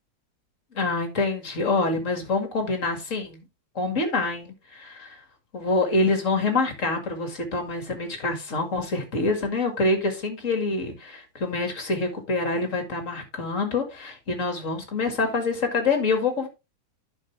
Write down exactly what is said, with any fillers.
Ah, entendi. Olha, mas vamos combinar assim? Combinar, hein? Vou- eles vão remarcar para você tomar essa medicação, com certeza, né? Eu creio que assim que ele, que o médico se recuperar, ele vai estar marcando e nós vamos começar a fazer essa academia. Eu vou.